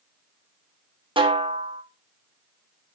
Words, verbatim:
(no speech)